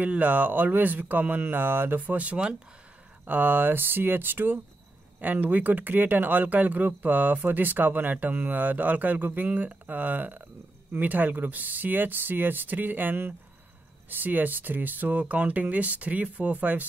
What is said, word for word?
will uh, always be common uh, the first one, uh, C H two, and we could create an alkyl group uh, for this carbon atom. Uh, the alkyl group being uh, methyl groups C H, C H three and C H three. So counting this three, four, five,